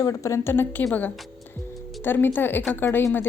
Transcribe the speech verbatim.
शेवटपर्यंत नक्की बघा. तर मी तर एका कढईमध्ये